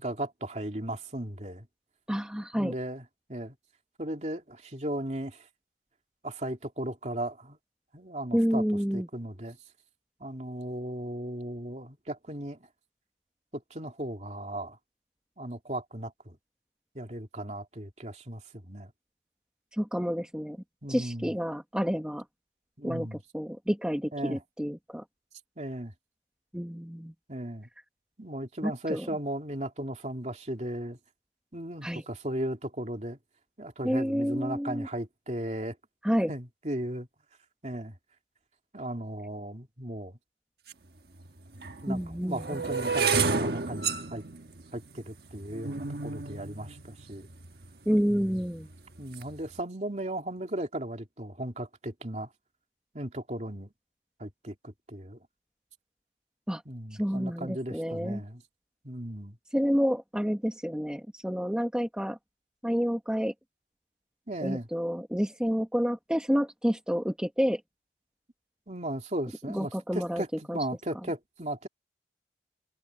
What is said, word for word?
ガガッと入りますんで、あ、はい。で、えーそれで非常に浅いところから、あうの、スタートしていん。くので、あのー逆に、そっちの方が、あの、怖くなくやれるかなという気がしますよね。そうかもですね。知識うん、があれば、なんかうん、こう、理解できるっえていうか。ええうん。えええもう一番最初はあと、もう港の桟橋で、うんはい。とかそういうところで、いやとえりあえず水の中にー、入って、はい。っていう、ええあのもう、うんうなんか、まあ本当に多分水の中に入、入ってるっていうようなところでやりましたし、ん。うん。うん。うん、ほんでさんぼんめ、よんほんめぐらいから割と本格的なうんところに入っていくっていう、あ、うん、そんなそうなんで感じでしたすね。ね。うん。それも、あれですよね。その、何回か、さん、よんかい、えっええと、実践を行って、その後テストを受けて、まあそうですね。まあ、テ、まあ、テ、まあ、テ、テ、